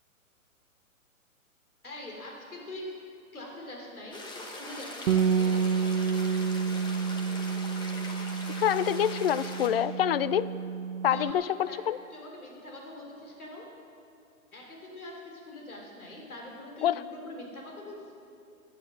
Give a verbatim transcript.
এই আজকে তুই ক্লাসে যাস নাই? স্কুলে যাস নাই? হ্যাঁ, আমি তো গেছিলাম স্কুলে। কেন দিদি, তা কেন? জিজ্ঞাসা করছো কেন? তুই আমাকে মিথ্যা কথা বলতেছিস কেন? একে তো তুই আজকে স্কুলে যাস নাই, তার উপরে তুই কোথা মুখের উপরে মিথ্যা কথা বলতেছিস।